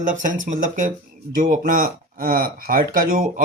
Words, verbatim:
मतलब सेंस मतलब कि जो अपना हार्ट का जो